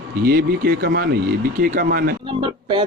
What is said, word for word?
ये भी के का मान है, ये भी के का मान है। नंबर